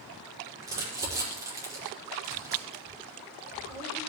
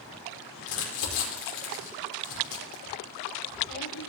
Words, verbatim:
(no speech)